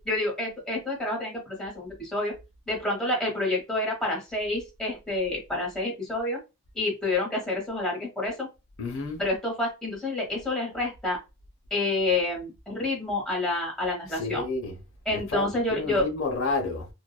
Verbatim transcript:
yo digo, esto, esto de carajo tiene que aparecer en el segundo episodio. De pronto la, el proyecto era para seis, este, para seis episodios y tuvieron que hacer esos alargues por eso. Uh-huh. Pero esto fue, entonces le, eso les resta eh, ritmo a la, a la narración. Sí, entonces yo, yo... un ritmo raro.